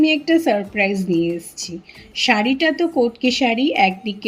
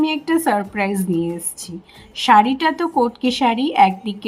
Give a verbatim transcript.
আমি একটা সারপ্রাইজ নিয়ে এসেছি। শাড়িটা তো কোটকে শাড়ি, একদিকে